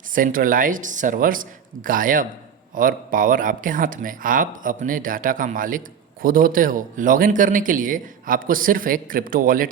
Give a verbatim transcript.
Centralised servers गायब और power आपके हाथ में। आप अपने डाटा का मालिक खुद होते हो। लॉगिन करने के लिए आपको सिर्फ एक क्रिप्टो वॉलेट